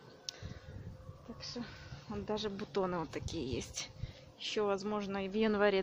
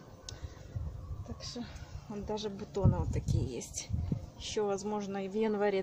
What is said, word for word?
Так что вот даже бутоны вот такие есть. Еще, возможно, и в январе